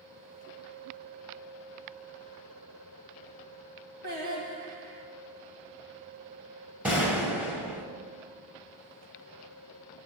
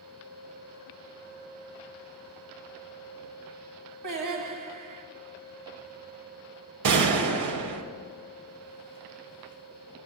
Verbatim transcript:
(no speech)